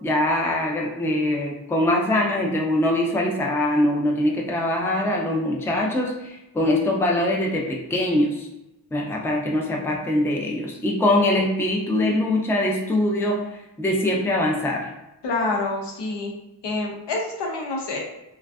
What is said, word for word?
ya eh, con más años, entonces uno visualizaba, no, uno tiene que trabajar a los muchachos con estos valores desde pequeños, ¿verdad? Para que no se aparten de ellos. Y con el espíritu de lucha, de estudio, de siempre avanzar. Claro, sí. Em, eso también, no sé.